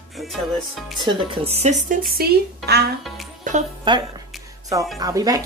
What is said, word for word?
until it's to the consistency I prefer. So I'll be back.